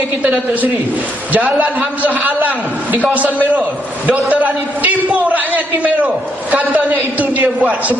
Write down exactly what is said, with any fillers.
kita Datuk Seri. Jalan Hamzah Alang di kawasan Mero. Doktor Rani tipu rakyat di Mero. Katanya itu dia buat